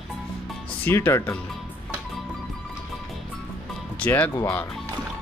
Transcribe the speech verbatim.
sea turtle, Jaguar,